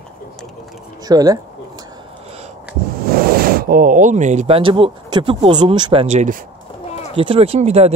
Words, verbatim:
Şöyle. Oo, olmuyor Elif. Bence bu köpük bozulmuş bence Elif. Getir bakayım bir daha.